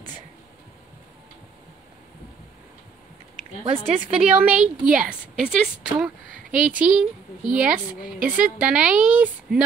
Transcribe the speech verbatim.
That's Was this video made? Yes. Is this twenty eighteen? Yes. Is it the nice? No.